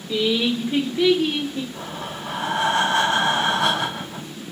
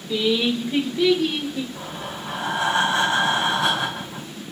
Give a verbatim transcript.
Pig, pig, piggy, pig.